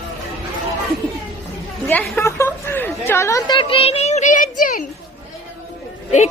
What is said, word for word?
চলন্ত ট্রেনে উঠে যাচ্ছেন।